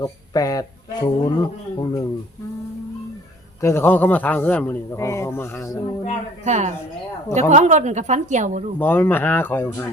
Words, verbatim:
หกแปดศูนย์หกหนึ่งแต่เจ้าของเขามาทางเพื่อนมื้อนี้เจ้าของเขามาหากันค่ะเจ้าของรถก็ฝันเกี่ยวบ่ลูกบ่มันมาหาข่อย